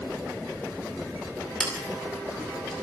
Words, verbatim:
(no speech)